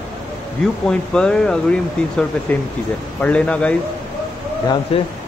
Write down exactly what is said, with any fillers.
View point पर अग्रिम तीन सौ रुपये सेम चीज़ है, पढ़ लेना गाइज ध्यान से।